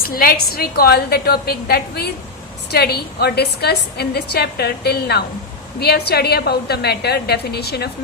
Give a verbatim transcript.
Let's recall the topic that we study or discuss in this chapter till now. We have studied about the matter, definition of